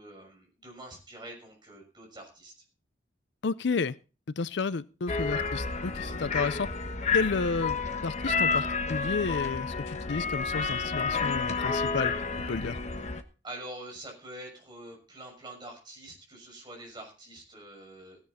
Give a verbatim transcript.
hem, de m'inspirer donc heu, d'autres artistes. OK, de t'inspirer de d'autres artistes. OK, c'est intéressant. Quel, heu, artiste en particulier est-ce que tu utilises comme source d'inspiration principale, si on peut le dire? Alors, heu, ça peut être, heu, plein, plein d'artistes, que ce soit des artistes, heu